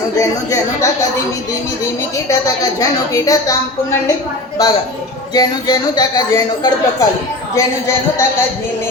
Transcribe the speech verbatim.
జను జను తక దిమి దిమి దిమి కిట తక జను కిట తాంపునండి బాగా జను జను తక జను కడుపులో కాలు జను జను తక దిమి